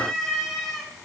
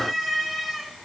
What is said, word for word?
(no speech)